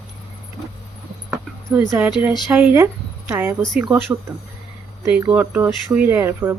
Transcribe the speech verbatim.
তো ওই জায়গাটির শাড়িরে তাই বসি গস উঠতাম তো এই গট শুইরে এরপরে